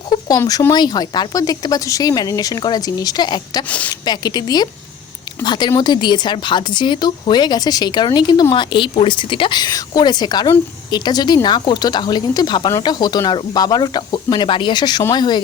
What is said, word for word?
খুব কম সময় হয়। তারপর দেখতে পাচ্ছ সেই ম্যারিনেশন করা জিনিসটা একটা প্যাকেটে দিয়ে ভাতের মধ্যে দিয়েছে। আর ভাত যেহেতু হয়ে গেছে সেই কারণেই কিন্তু মা এই পরিস্থিতিটা করেছে, কারণ এটা যদি না করতো তাহলে কিন্তু ভাপানোটা হতো না। বাবারও মানে বাড়ি আসার সময় হয়ে